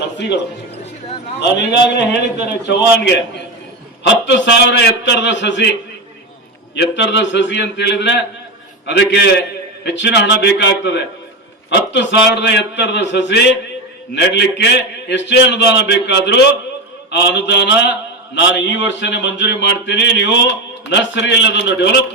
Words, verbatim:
ಸಸಿಗಳು. ನಾನು ಈಗಾಗಲೇ ಹೇಳಿದ್ದೇನೆ, ಚೌಹಾಣ್ಗೆ ಹತ್ತು ಸಾವಿರ ಎತ್ತರದ ಸಸಿ ಎತ್ತರದ ಸಸಿ ಅಂತ ಹೇಳಿದ್ರೆ ಅದಕ್ಕೆ ಹೆಚ್ಚಿನ ಹಣ ಬೇಕಾಗ್ತದೆ. ಹತ್ತು ಸಾವಿರದ ಎತ್ತರದ ಸಸಿ ನೆಡ್ಲಿಕ್ಕೆ ಎಷ್ಟೇ ಅನುದಾನ ಬೇಕಾದ್ರೂ ಆ ಅನುದಾನ ನಾನು ಈ ವರ್ಷನೇ ಮಂಜೂರಿ ಮಾಡ್ತೀನಿ. ನೀವು ನರ್ಸರಿಯಲ್ಲಿ ಅದನ್ನು ಡೆವಲಪ್